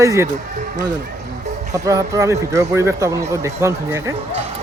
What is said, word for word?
যিহেতু নহয় জানো সত্ৰৰ সত্ৰৰ আমি ভিতৰৰ পৰিৱেশটো আপোনালোকক দেখুৱাম ধুনীয়াকৈ